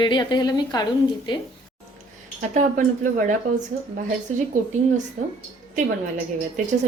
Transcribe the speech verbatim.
Ready आता ह्याला मी काढून घेते। आता आपण आपलं वडापावचं बाहेरचं जे कोटिंग असतं ते बनवायला घेऊया। त्याच्यासाठी